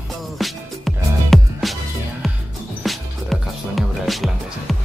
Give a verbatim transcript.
Dan harusnya baterai kapsulnya berada di lantai satu.